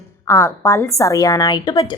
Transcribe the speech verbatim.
ആ പൾസ് അറിയാനായിട്ട് പറ്റും.